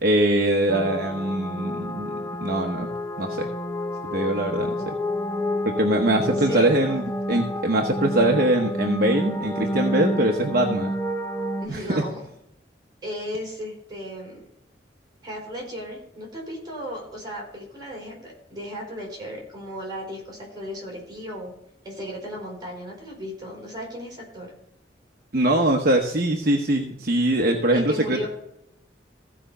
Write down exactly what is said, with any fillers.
Eh, em, no, no, no sé. Si te digo la verdad, no sé. Porque me, me haces pensar es Sí. en, en- me haces pensar es en, en Bale, en Christian Bale, pero ese es Batman. No. Es este. Heath Ledger. ¿No te has visto, o sea, película de Heath, de Heath Ledger, como las diez cosas que odio sobre ti o El secreto en la montaña? ¿No te lo has visto? ¿No sabes quién es ese actor? No, o sea, sí, sí, sí, sí. eh, por El ejemplo, que murió. Secreto.